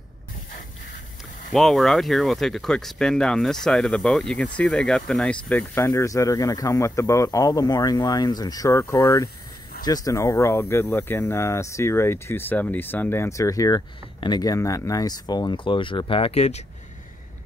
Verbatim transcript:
While we're out here, we'll take a quick spin down this side of the boat. You can see they got the nice big fenders that are going to come with the boat, all the mooring lines and shore cord. Just an overall good looking uh, Sea Ray two seventy Sundancer here. And again, that nice full enclosure package.